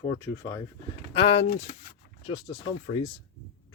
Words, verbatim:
four two five, and Justice Humphreys